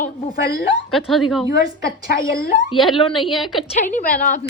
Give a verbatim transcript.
Buffalo कच्छा दिखाओ। Yours कच्छा येलो येलो नहीं है, कच्छा ही नहीं पहना आपने।